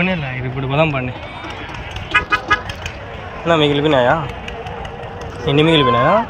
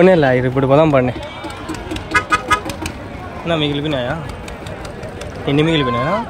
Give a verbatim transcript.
नहीं ला ఇది ఇప్పుడు పోదాం పండి నా మిగిలిపోయినాయా ఎన్ని మిగిలిపోయినాయా